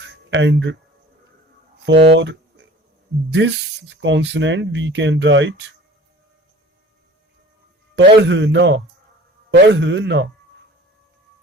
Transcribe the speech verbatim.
And for this consonant we can write padhna, padhna.